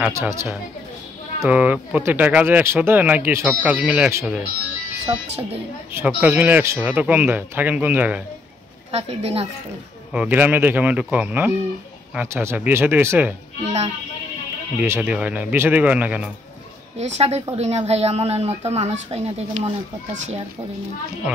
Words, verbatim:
আচ্ছা আচ্ছা, তো প্রত্যেকটা কাজে একশো দেয় নাকি সব কাজ মিলে একশো দেয়? সব কাজ মিলে একশো, এত কম দেয়? থাকেন কোন জায়গায়? ও গ্রামে দেখে আমার একটু কম না? আচ্ছা আচ্ছা, বিয়ে শাদী হয়েছে? না, বিয়ে শাদী হয় না। বিয়ে শাদী করেন না কেন? বিয়ে শাদী করি না ভাইয়া, মনের মতো মানুষ পাই না দেখে মনের কথা শেয়ার করি না।